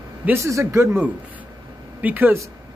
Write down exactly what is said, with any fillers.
This is a good move because